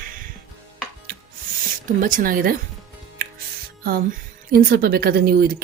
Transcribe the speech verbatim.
ತುಂಬ ಚೆನ್ನಾಗಿದೆ. ಇನ್ನು ಸ್ವಲ್ಪ ಬೇಕಾದರೆ ನೀವು ಇದಕ್ಕೆ